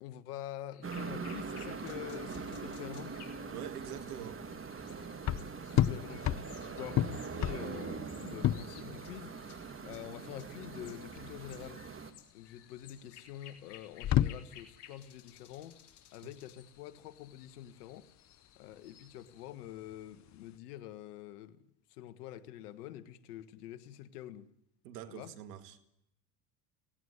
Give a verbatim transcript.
On va... C'est ça que c'est actuellement. Ouais, exactement. Dans le premier euh, de quiz, euh, on va faire un quiz de, de culture générale. Donc je vais te poser des questions euh, en général sur plein de sujets différents, avec à chaque fois trois propositions différentes. Euh, et puis tu vas pouvoir me, me dire, euh, selon toi, laquelle est la bonne, et puis je te, je te dirai si c'est le cas ou non. D'accord, ça marche.